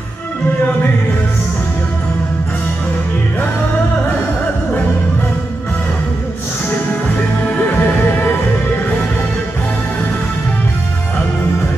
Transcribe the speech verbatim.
(no speech)